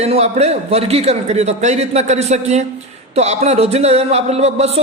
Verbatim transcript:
એનું આપણે વર્ગીકરણ કરીએ તો કઈ રીતના કરી શકીએ? તો આપણા રોજિંદા વ્યવહારમાં આપણે બસો